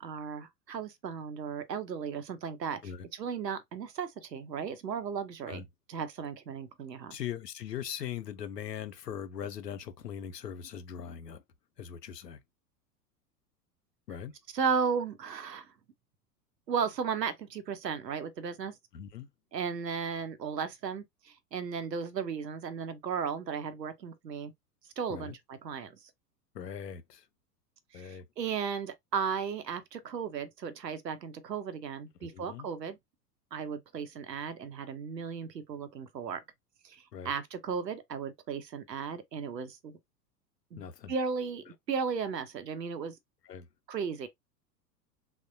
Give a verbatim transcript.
are housebound or elderly or something like that, Right. it's really not a necessity, right? It's more of a Right. luxury to have someone come in and clean your So house. you're so you're seeing the demand for residential cleaning services drying up, is what you're saying, right? So, well, so I'm at fifty percent, right, with the business, Mhm. and then or less than, and then those are the reasons, and then a girl that I had working with me stole a Right. bunch of my clients. Right. Right. And I, after COVID, so it ties back into COVID again. Before Mhm. COVID, I would place an ad and had a million people looking for work. Right. After COVID, I would place an ad and it was Nothing. barely barely a message. I mean, it was Right. crazy.